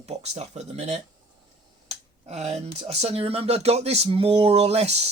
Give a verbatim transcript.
boxed up at the minute. And I suddenly remembered I'd got this more or less